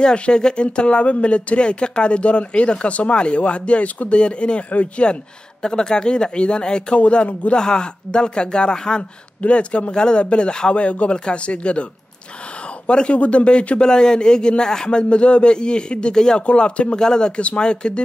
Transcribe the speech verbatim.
ayaa sheegay in tallaabo military ay ka qaadi doonaan ciidanka Soomaaliya waa hadii ay isku dayaan inay xoojiyaan dhaqdhaqaaqyada ciidan ay ka wadaan gudaha dalka gaar ahaan duleedka magaalada Beled Xaawo ee gobolkaasi Gado. wararkii ugu dambeeyay Jubbaland ayaan eegnaa Axmed Madoobe iyo Xidig ayaa ku laabtay magaalada Kismaayo kadib